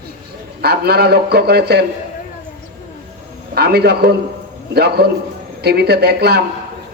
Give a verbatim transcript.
আপনারা লক্ষ্য করেছেন, আমি যখন যখন টিভিতে দেখলাম